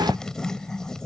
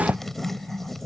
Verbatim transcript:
(no speech)